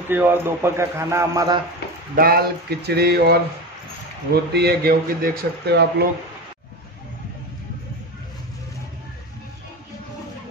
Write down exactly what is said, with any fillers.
और दोपहर का खाना हमारा दाल खिचड़ी और रोटी है गेहूं की, देख सकते हो आप लोग।